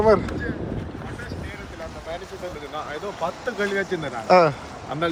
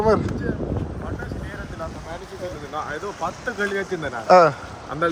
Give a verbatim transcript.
நேரத்தில் அந்த மேனேஜர் ஏதோ பத்து கேள்வி வச்சிருந்தேன் அந்த